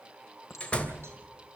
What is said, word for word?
(no speech)